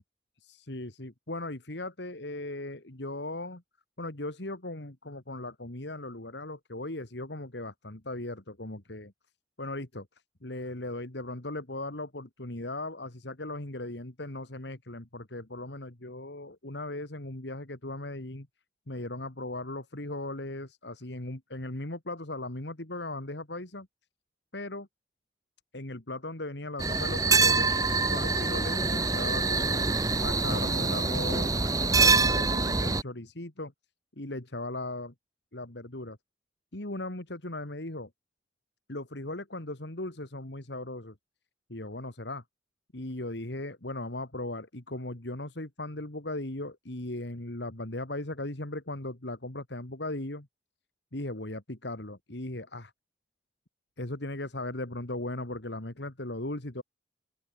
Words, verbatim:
Sí, sí. Bueno, y fíjate, eh, yo, bueno, yo sigo con, como con la comida en los lugares a los que voy, he sido como que bastante abierto, como que, bueno, listo, le, le doy, de pronto le puedo dar la oportunidad, así sea que los ingredientes no se mezclen, porque por lo menos yo una vez en un viaje que tuve a Medellín, me dieron a probar los frijoles, así en un, en el mismo plato, o sea, la misma tipo de bandeja paisa, pero en el plato donde venía la sopa de los frijoles, iban frijoles y estaba como empanadas de arroz, el choricito y le echaba la- las verduras. Y una muchacha una vez me dijo, los frijoles cuando son dulces son muy sabrosos. Y yo, bueno, será. Y yo dije, bueno, vamos a probar. Y como yo no soy fan del bocadillo y en las bandejas paisas casi siempre cuando la compras te dan bocadillo, dije, voy a picarlo. Y dije, ah, eso tiene que saber de pronto bueno porque la mezcla entre lo dulce y todo.